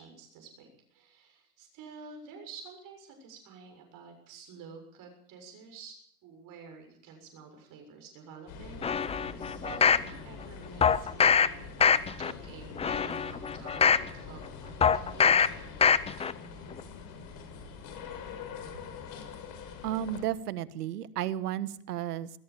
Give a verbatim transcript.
questions this week. Still, there's something satisfying about slow cooked desserts where you can smell the flavors developing. Have you ever made something that took a really long time to develop automatically? Um, definitely. I once uh,